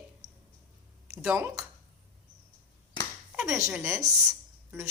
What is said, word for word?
Donc, eh bien, je laisse